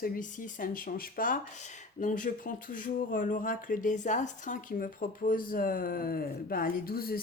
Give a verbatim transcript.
celui-ci, ça ne change pas. Donc je prends toujours l'oracle des astres hein, qui me propose euh, bah, les douze